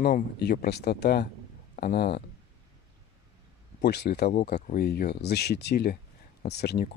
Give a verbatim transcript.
Но ее простота, она больше для того, как вы ее защитили от сорняков.